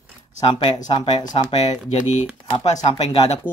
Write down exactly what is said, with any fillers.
sampai sampai sampai jadi apa sampai nggak ada